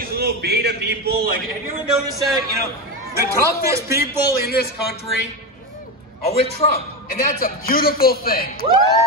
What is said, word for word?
These little beta people, like, have you ever noticed that? You know, the toughest people in this country are with Trump, and that's a beautiful thing.